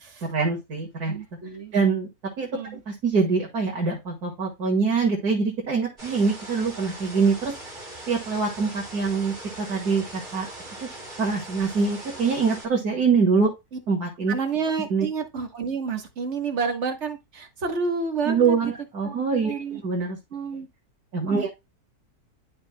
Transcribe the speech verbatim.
Keren sih, keren tuh. Mhm. Dan tapi itu kan Mhm. pasti jadi apa ya, ada foto-fotonya gitu ya, jadi kita inget, "Eh, ini kita dulu pernah kayak gini." Terus tiap lewat tempat yang kita tadi Kakak apa tuh, pernah ngasih-ngasih itu kayaknya inget terus ya, "Ini dulu Iya, tempat ini, makanannya tempat ini." keinget, "Oh, ini masak ini nih bareng-bareng kan seru Seru banget," banget. gitu kan. Oh, iya iya, bener sih. Mhm. Emang ya